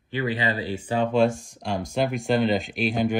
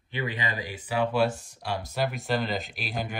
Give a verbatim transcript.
Here we have a Southwest um, seven forty-seven dash eight hundred.